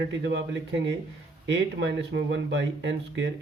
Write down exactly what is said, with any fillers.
जब आप लिखेंगे एट माइनस में वन बाई एन स्क्वायर